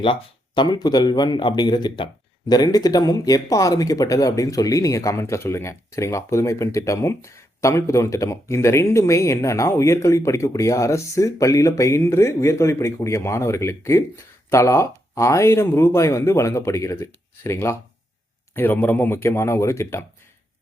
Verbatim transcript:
தமிழ் புதல்வன் அப்படிங்கிற திட்டம். இந்த ரெண்டு திட்டமும் எப்போ ஆரம்பிக்கப்பட்டது அப்படின்னு சொல்லி நீங்கள் கமெண்ட்டில் சொல்லுங்கள். சரிங்களா? புதுமை பெண் திட்டமும் தமிழ் புதல்வன் திட்டமும் இந்த ரெண்டுமே என்னன்னா, உயர்கல்வி படிக்கக்கூடிய அரசு பள்ளியில் பயின்று உயர்கல்வி படிக்கக்கூடிய மாணவர்களுக்கு தலா ஆயிரம் ரூபாய் வந்து வழங்கப்படுகிறது. சரிங்களா? இது ரொம்ப ரொம்ப முக்கியமான ஒரு திட்டம்.